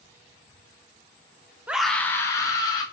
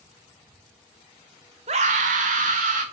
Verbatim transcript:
(no speech)